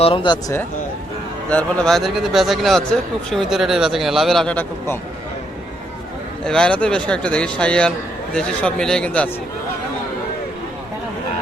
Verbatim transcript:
গরম যাচ্ছে, যার ফলে ভাইদের কিন্তু বেচা কিনা হচ্ছে খুব সীমিত রেটে বেচা কিনা, লাভের আশাটা খুব কম। এই ভাইরা তো বেশ কয়েকটা দেখি, সাইয়াল দেশি সব মিলিয়ে কিন্তু আছে।